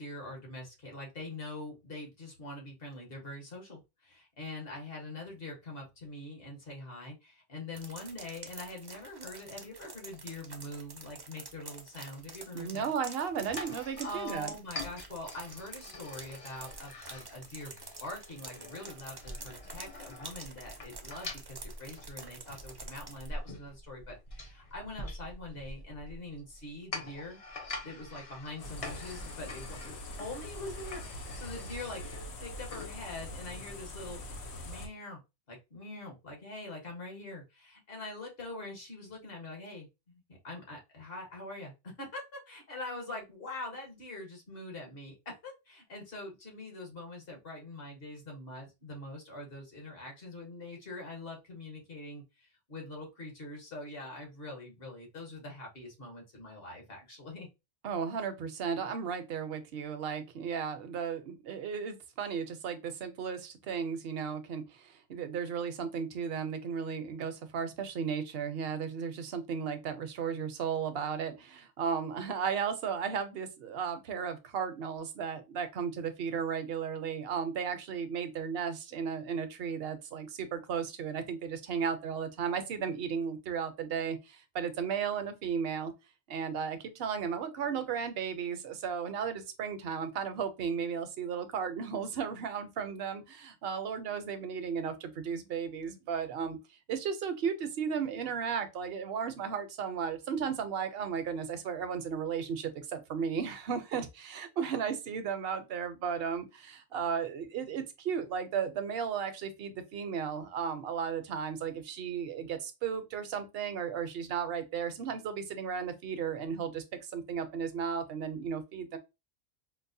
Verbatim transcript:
here are domesticated, like, they know they just wanna be friendly, they're very social. And I had another deer come up to me and say hi, and then one day and I had never heard it have you ever heard a deer moo, like, make their little sound? Have you ever heard No, that? I haven't, I didn't know they could do that. Oh my gosh, well, I heard a story about a a a deer barking, like, really loud to protect a woman that it loved because it raised her and they thought there was a mountain lion, that was another story, but I went outside one day and I didn't even see the deer. It was, like, behind some bushes, but it it told me it was there. So the deer, like, picked up her head and I hear this little meow, like, meow, like, "Hey, like, I'm right here." And I looked over and she was looking at me like, "Hey, I'm I hi, how are ya?" And I was like, "Wow, that deer just mooed at me." And so to me, those moments that brighten my days the mus the most are those interactions with nature. I love communicating with little creatures. So, yeah, I really, really those are the happiest moments in my life, actually. Oh, a hundred percent, I'm right there with you, like, yeah, the i i it's funny, it's just, like, the simplest things, you know, can th there's really something to them, they can really go so far, especially nature, yeah, there's there's just something, like, that restores your soul about it. Um, I also I have this, uh, pair of cardinals that that come to the feeder regularly, um, they actually made their nest in a in a tree that's, like, super close to it, I think they just hang out there all the time, I see them eating throughout the day, but it's a male and a female, and I keep telling them, "I want cardinal grandbabies." So now that it's springtime, I'm kind of hoping maybe I'll see little cardinals around from them. Uh, Lord knows they've been eating enough to produce babies, but, um, it's just so cute to see them interact, like, it warms my heart so much. Sometimes I'm like, "Oh my goodness, I swear everyone's in a relationship except for me," when when I see them out there, but, um, uh, it it's cute, like, the the male will actually feed the female, um, a lot of the times, like, if she gets spooked or something or or she's not right there, sometimes they'll be sitting around the feeder and he'll just pick something up in his mouth and then, you know, feed them.